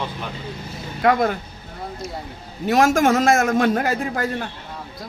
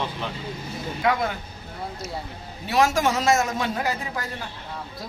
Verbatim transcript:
का बरं निवांत म्हणून नाही झालं, म्हणणं काहीतरी पाहिजे ना.